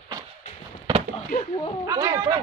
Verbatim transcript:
Wow.